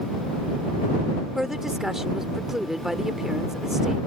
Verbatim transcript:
Further discussion was precluded by the appearance of a state